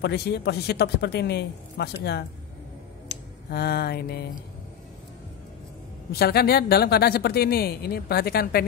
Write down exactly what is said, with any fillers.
posisi posisi top seperti ini masuknya. Nah ini misalkan dia dalam keadaan seperti ini, ini perhatikan pen